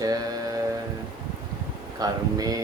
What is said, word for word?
कर्मे